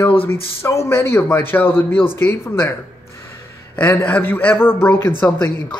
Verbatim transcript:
I mean, so many of my childhood meals came from there. And have you ever broken something incredible?